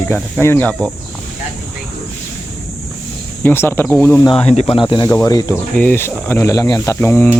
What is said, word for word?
Ngayon nga po, yung starter column na hindi pa natin nagawa rito is ano lang yan, tatlong